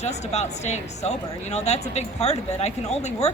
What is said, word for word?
just about staying sober. You know, that's a big part of it. I can only work